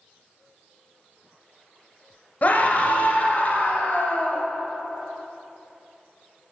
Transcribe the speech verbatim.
Ah!